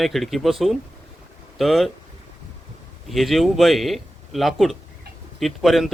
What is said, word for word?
खिडकीपासून तर हे जे उभं आहे लाकूड तिथपर्यंत